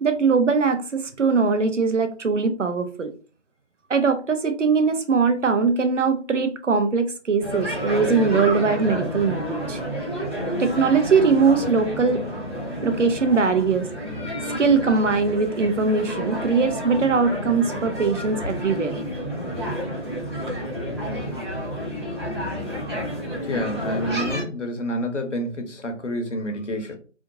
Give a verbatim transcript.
that global access to knowledge is like truly powerful. A doctor sitting in a small town can now treat complex cases using worldwide medical knowledge. Technology removes local location barriers. Skill combined with information creates better outcomes for patients everywhere. Yeah, and you know, there is an another benefits accrues in medication.